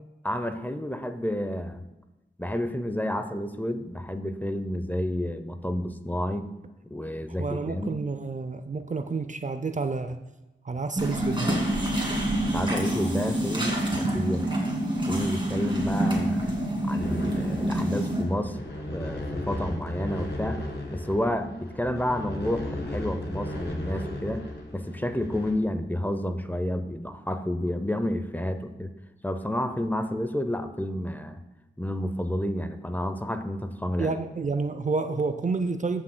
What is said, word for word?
احمد حلمي بحب بحب فيلم زي عسل اسود، بحب فيلم زي مطب صناعي هو وزكي انا شان. ممكن آه، ممكن اكون عديت على على عسل اسود ده. عسل اسود ده فيلم خطير. فيلم بيتكلم بقى عن ال- الاحداث في مصر في في فتره معينه وبتاع، بس هو بيتكلم بقى عن الروح الحلوه في مصر والناس وكده، بس بشكل كوميدي يعني، بيهزم شويه، بيضحك وبيعمل افيهات وكده. فبصراحه فيلم عسل اسود لا فيلم آه، من المفضلين يعني، فانا انصحك ان انت تتفرج عليه. يعني يعني هو هو كوميدي طيب؟